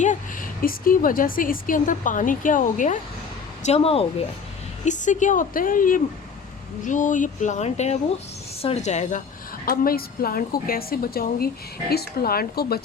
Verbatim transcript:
है, इसकी वजह से इसके अंदर पानी क्या हो गया, जमा हो गया। इससे क्या होता है, ये जो ये प्लांट है वो सड़ जाएगा। अब मैं इस प्लांट को कैसे बचाऊंगी? इस प्लांट को बच